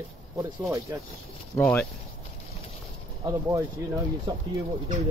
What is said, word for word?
what it's like. That's right. Otherwise, you know, it's up to you what you do.